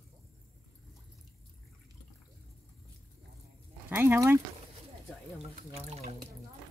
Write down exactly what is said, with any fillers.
Thấy không anh?